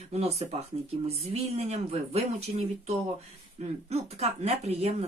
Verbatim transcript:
воно все пахне якимось звільненням, ви вимучені від того. Ну, така неприємна